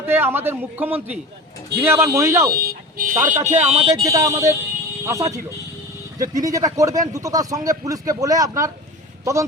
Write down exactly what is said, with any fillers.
আমাদের মুখ্যমন্ত্রী যিনি আবার মহিলাও, তার কাছে আমাদের যেটা আমাদের আশা ছিল যে তিনি যেটা করবেন দ্রুততার সঙ্গে পুলিশকে বলে আপনার তদন্ত